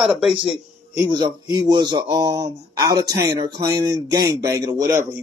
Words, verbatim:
a basic, he was a he was a um out-of-tainer claiming gangbanging or whatever. He